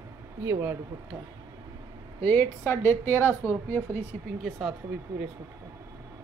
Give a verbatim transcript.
ये वाला दुपट्टा है, रेट साढ़े तेरह सौ रुपये फ्री शिपिंग के साथ है भी पूरे सूट का।